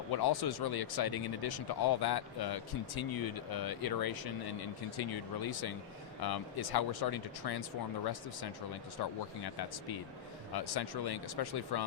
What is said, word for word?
What also is really exciting, in addition to all that uh, continued uh, iteration and, and continued releasing, um, is how we're starting to transform the rest of CenturyLink to start working at that speed. Uh, CenturyLink, especially from